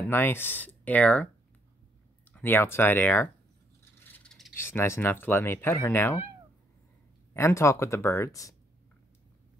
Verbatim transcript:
Nice air, the outside air. She's nice enough to let me pet her now and talk with the birds.